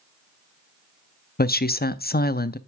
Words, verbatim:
But she sat silent,